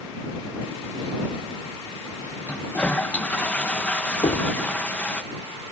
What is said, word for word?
(no speech)